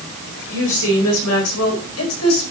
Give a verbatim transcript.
You see, Miss Maxwell, it's this